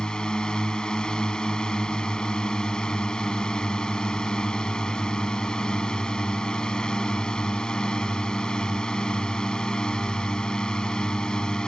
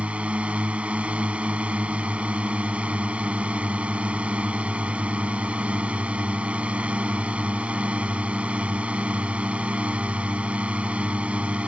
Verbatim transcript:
(no speech)